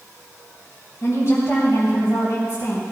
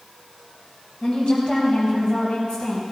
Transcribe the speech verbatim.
Then you jump down again from his elevated stand.